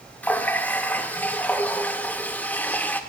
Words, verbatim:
(no speech)